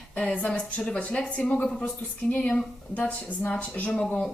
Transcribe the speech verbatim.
Zamiast przerywać lekcje, mogę po prostu skinieniem dać znać, że mogą